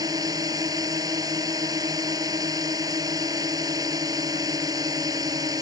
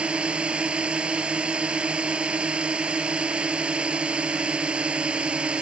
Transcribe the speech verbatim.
(no speech)